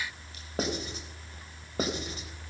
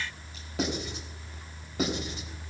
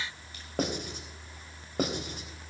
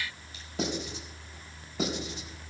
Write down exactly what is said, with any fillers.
(no speech)